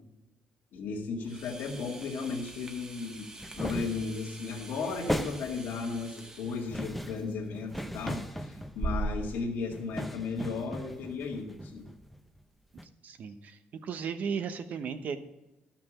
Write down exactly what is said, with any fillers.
E nesse sentido foi até bom, porque realmente teve um probleminha assim, agora que eles organizaram essas coisas, esses grandes eventos e tal, mas se ele viesse numa época melhor, eu teria ido. Assim. Sim, inclusive recentemente